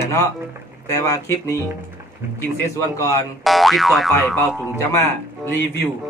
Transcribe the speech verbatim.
เนาะแต่ว่าคลิปนี้กินเสส่วนก่อนคลิปต่อไปเบาตุงจะมารีวิว